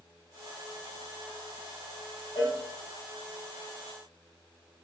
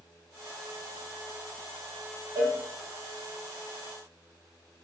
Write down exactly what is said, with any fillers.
(no speech)